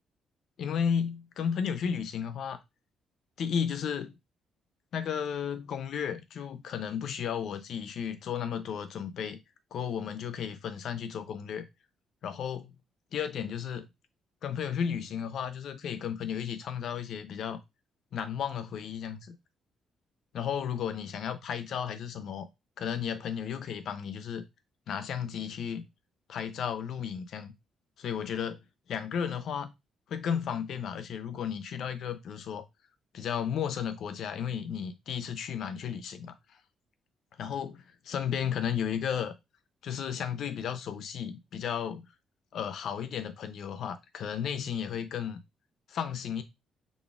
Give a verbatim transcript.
因为跟朋友去旅行的话，第一就是那个攻略就可能不需要我自己去做那么多准备，过后我们就可以分散去做攻略。然后第二点就是跟朋友去旅行的话，就是可以跟朋友一起创造一些比较难忘的回忆这样子。然后如果你想要拍照还是什么，可能你的朋友又可以帮你，就是拿相机去拍照、录影这样。所以我觉得两个人的话会更方便嘛。而且如果你去到一个比如说比较陌生的国家，因为你第一次去嘛，你去旅行嘛，然后身边可能有一个就是相对比较熟悉、比较呃好一点的朋友的话，可能内心也会更放心一